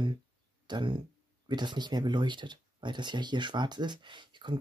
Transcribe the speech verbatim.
dann wird das nicht mehr beleuchtet, weil das ja hier schwarz ist. Hier kommt